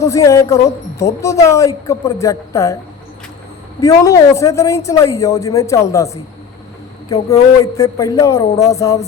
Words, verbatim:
ਤੁਸੀਂ ਐਂ ਕਰੋ, ਦੁੱਧ ਦਾ ਇੱਕ ਪ੍ਰੋਜੈਕਟ ਹੈ ਵੀ ਉਹਨੂੰ ਉਸੇ ਤਰ੍ਹਾਂ ਹੀ ਚਲਾਈ ਜਾਓ ਜਿਵੇਂ ਚੱਲਦਾ ਸੀ, ਕਿਉਂਕਿ ਉਹ ਇੱਥੇ ਪਹਿਲਾਂ ਅਰੋੜਾ ਸਾਹਿਬ